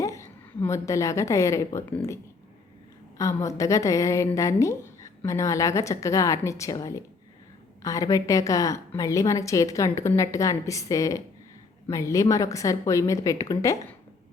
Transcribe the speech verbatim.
ముద్దలాగా తయారైపోతుంది. ఆ ముద్దగా తయారైన దాన్ని మనం అలాగా చక్కగా ఆరనిచ్చేవాలి. ఆరబెట్టాక మళ్ళీ మనకు చేతికి అంటుకున్నట్టుగా అనిపిస్తే మళ్ళీ మరొకసారి పొయ్యి మీద పెట్టుకుంటే